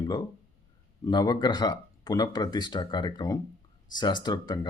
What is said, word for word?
లో నవగ్రహ పునఃప్రతిష్ఠ కార్యక్రమం శాస్త్రోక్తంగా